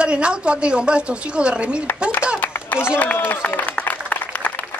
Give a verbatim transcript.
en auto antes de comprar a estos hijos de remil puta que hicieron lo que hicieron.